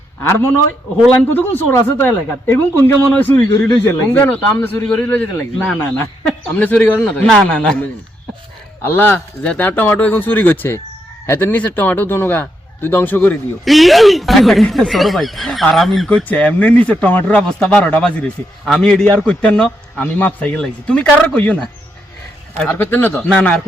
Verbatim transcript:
আর মনে হয় হোলান কত কোন চোর আছে তো এলাকাত এগুন কোনকে মনে হয় চুরি করে লই যাইলা কোনকে তো আমনে চুরি করে লই যেতে লাগছে না না না আমনে চুরি করেন না তো না না না আল্লাহ যে তার টমেটো এখন চুরি করছে এত নিচে টমেটো দনোগা তুই ধ্বংস করে দিও সরো ভাই আর আমি কইছে এমনি নিচে টমেটোর অবস্থা বারোটা বাজি রইছে আমি এডি আর কইতেন না আমি মাপ চাইয়ে লাগছি তুমি কারর কইও না আর করতেন না তো না না